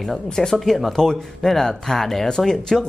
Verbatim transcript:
nó cũng sẽ xuất hiện mà thôi, nên là thà để nó xuất hiện trước